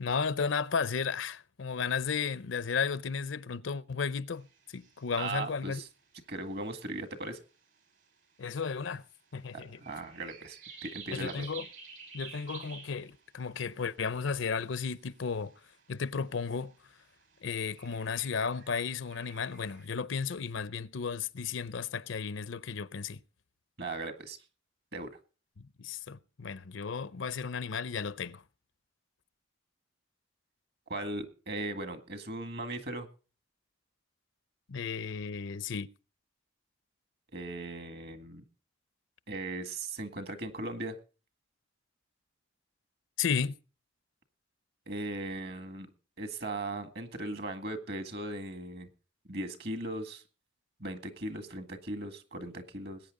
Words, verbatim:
No, no tengo nada para hacer. Ah, como ganas de, de hacer algo. ¿Tienes de pronto un jueguito? Si jugamos algo, Ah, algo así. pues si quieres jugamos trivia, ¿te parece? Eso de una. Ah, hágale pues, empie- Pues empiece yo la pues. tengo, yo tengo como que, como que podríamos hacer algo así, tipo, yo te propongo eh, como una ciudad, un país o un animal. Bueno, yo lo pienso y más bien tú vas diciendo hasta que adivines lo que yo pensé. Hágale pues, de una. Listo. Bueno, yo voy a hacer un animal y ya lo tengo. ¿Cuál? Eh, bueno, ¿es un mamífero? Eh, sí, Eh, es- ¿se encuentra aquí en Colombia? sí, Eh, está entre el rango de peso de diez kilos, veinte kilos, treinta kilos, cuarenta kilos.